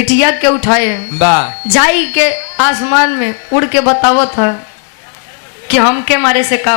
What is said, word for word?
बिटिया के उठाए जाई के आसमान में उड़ के बतावत है कि हम के मारे से का